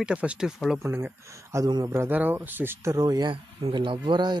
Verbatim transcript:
வீட்டை first follow பண்ணுங்கள். அது உங்கள் பிரதரோ சிஸ்டரோ ஏன் உங்கள் லவ்வராக